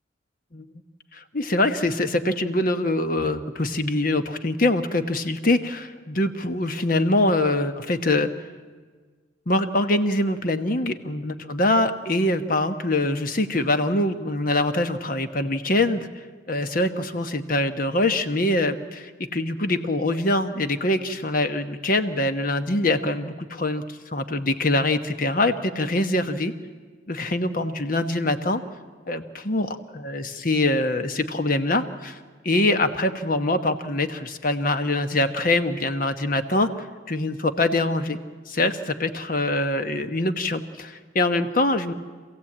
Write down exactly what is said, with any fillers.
Mmh. Oui, c'est vrai que c'est ça ça peut être une bonne, heu heu, possibili opportunité, ou en tout cas possibilité de pou finalement, heu, en fait, heu, m'or organiser mon planning, mon agenda et heu, par exemple, heu, je sais que bah, alors nous, on a l'avantage, on travaille pas le week-end. Heu, c'est vrai qu'en ce moment, c'est une période de rush, mais heu et que du coup, dès qu'on revient, il y a des collègues qui sont là, eux, le week-end, bah, le lundi, il y a quand même beaucoup de problèmes qui sont un peu déclarés et cetera et peut-être réserver le créneau, par exemple, du lundi matin, heu, pour, heu, ces, heu, ces problèmes-là et après pouvoir moi, par exemple, mettre, je sais pas, le mar le lundi aprèm ou bien le mardi matin, que je ne sois pas dérangé. C'est vrai que ça peut être, heu, u une option et en même temps, je